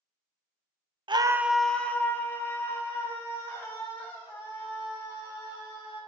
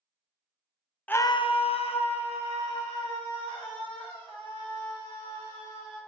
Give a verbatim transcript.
(no speech)